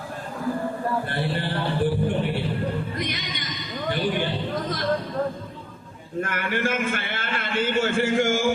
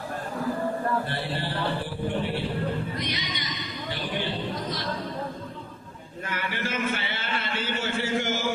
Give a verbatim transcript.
Dahil dokter ini. Iya. Jauh ya. Nah, ini nama saya Nani Bosinggo.